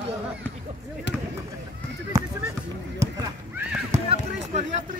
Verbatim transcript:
Lihat Tris, lihat Tris.